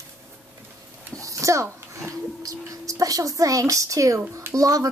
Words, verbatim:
So, special thanks to Lava